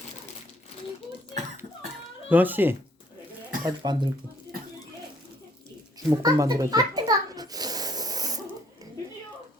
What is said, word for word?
도아씨 아직 만들게. 주먹밥 만들어줘.